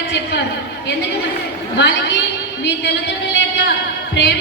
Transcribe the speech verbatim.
చెప్పారు. ఎందుకంటే వాళ్ళకి మీ తల్లిదండ్రుల యొక్క ప్రేమ